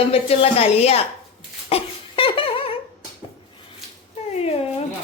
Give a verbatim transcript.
വെച്ചുള്ള കളിയാ. അയ്യോ.